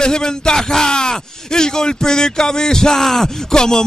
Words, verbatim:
de ventaja. El golpe de cabeza como